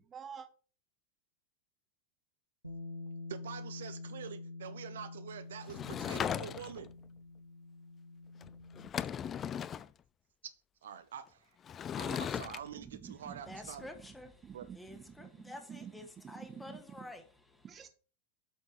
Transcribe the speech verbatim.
The Bible says clearly that we are not to wear that which is a woman. All right. I, I don't mean to get too hard out. That's scripture. But it's script. That's it. It's tight, but it's right.